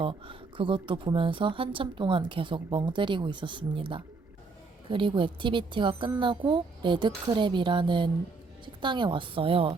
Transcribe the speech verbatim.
그것도 보면서 한참 동안 계속 멍 때리고 있었습니다. 그리고 액티비티가 끝나고 레드크랩이라는 식당에 왔어요.